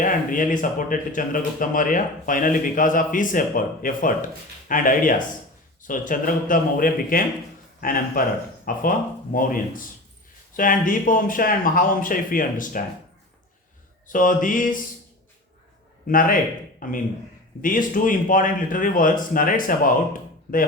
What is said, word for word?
and really supported to Chandragupta Maurya. Finally, because of his effort, effort and ideas, so Chandragupta Maurya became an emperor of uh, Mauryans. So, and Deepavamsha and Mahavamsha, if we understand. So, these narrate, I mean, these two important literary works narrates about the